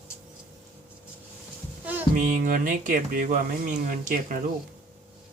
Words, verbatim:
มีเงินให้เก็บดีกว่าไม่มีเงินเก็บนะลูก